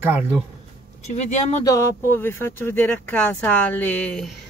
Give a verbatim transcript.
caldo. Ci vediamo dopo, vi faccio vedere a casa le